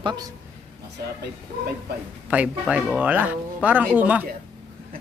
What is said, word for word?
Paps? Nasa five five. five five, wala. Parang uma.